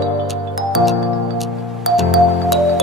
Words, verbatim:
(no speech)